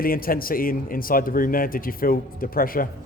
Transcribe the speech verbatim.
The intensity in, inside the room there, did you feel the pressure?